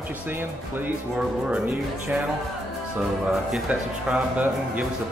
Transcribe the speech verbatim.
What you're seeing, please, we're, we're a new channel, so uh, hit that subscribe button, give us a